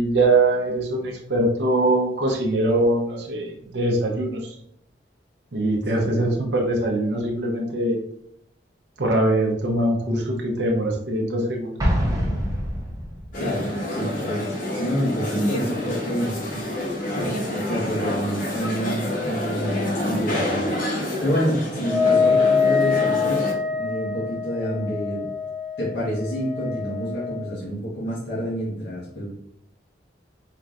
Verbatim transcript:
ya eres un experto cocinero, no sé, de desayunos y te haces el super desayuno simplemente por haber tomado un curso que te demoraste dos segundos. Claro, entonces es muy importante ese aspecto para programar eh, actividades. Pero bueno, nos está cortando el tiempo, me dio un poquito de hambre. ¿Te parece si continuamos la conversación un poco más tarde mientras pues,